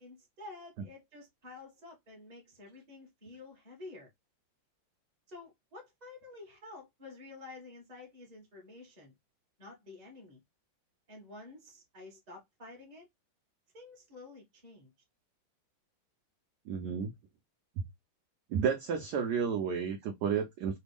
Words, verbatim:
Instead, Mm. it just piles up and makes everything feel heavier. So, what finally helped was realizing anxiety is information, not the enemy. And once I stopped fighting it, things slowly changed. Hmm. That's such a real way to put it. In